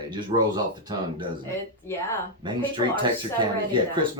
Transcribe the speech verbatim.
It just rolls off the tongue, doesn't it? It yeah. Main People Street, Texarkana. So yeah, Chris